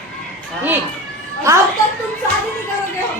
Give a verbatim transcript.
ठीक, अब तक तुम शादी नहीं करोगे।